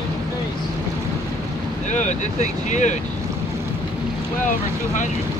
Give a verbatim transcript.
Dude, this thing's huge. Well over two hundred.